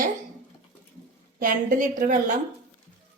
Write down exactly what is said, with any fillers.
രണ്ട് ലിറ്റർ വെള്ളം